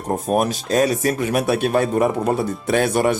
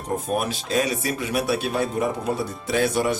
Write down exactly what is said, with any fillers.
microfones. Ele simplesmente aqui vai durar por volta de três horas